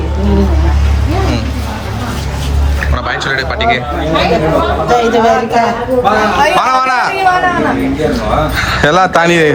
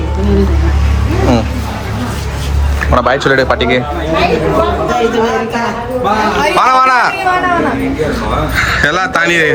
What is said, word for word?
உன பாய் சொல்லிடு பாட்டிக்கு. வாடா வாடா எல்லாம் தாலி